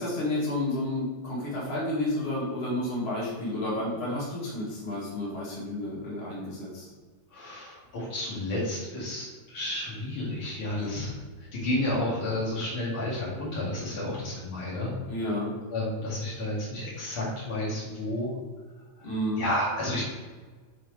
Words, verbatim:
Ist das denn jetzt so 'n so 'n konkreter Fall gewesen oder oder nur so 'n Beispiel? Oder wann wann hast du zuletzt mal so 'ne weiße Lüge, äh, eingesetzt? Oh, zuletzt ist schwierig. Ja, Mhm. das die gehen ja auch, äh, so schnell im Alltag unter. Das ist ja auch das Gemeine, Ja. ähm, dass ich da jetzt nicht exakt weiß, wo. Mhm. Ja, also ich